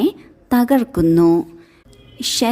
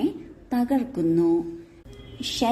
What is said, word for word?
തകർക്കുന്നു.